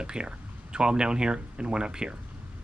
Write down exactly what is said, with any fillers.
up here, twelve down here, and one up here.